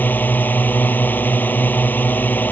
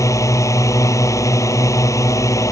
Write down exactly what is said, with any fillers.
(no speech)